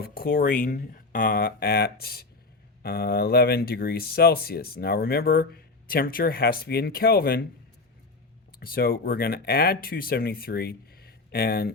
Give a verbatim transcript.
of chlorine uh, at uh, eleven degrees Celsius. Now remember, temperature has to be in Kelvin, so we're going to add two seventy-three and